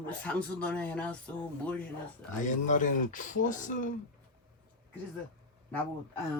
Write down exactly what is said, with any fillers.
상수도 해놨어. 뭘 해놨어. 아, 옛날에는 추웠어. 그래서 나보고 아,